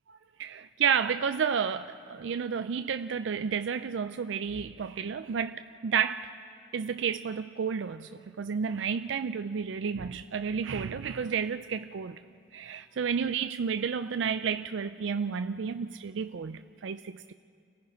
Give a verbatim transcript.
Yeah, because the you know the heat of the de- desert is also very popular, but that is the case for the cold also, because in the night time it will be really much uh, really colder because deserts get cold. So when you reach middle of the night like twelve p m one p m it's really cold, five sixty.